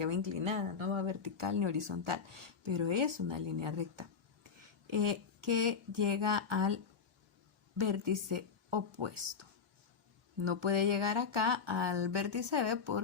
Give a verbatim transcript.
va inclinada, no va vertical ni horizontal, pero es una línea recta eh, que llega al vértice opuesto. No puede llegar acá al vértice B por